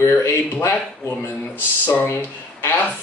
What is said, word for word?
where a black woman sung Afro